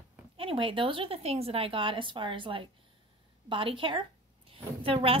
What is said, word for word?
Anyway, those are the things that I got as far as like body care. The rest